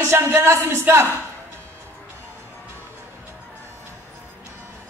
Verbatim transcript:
Siyang ganasi miskap.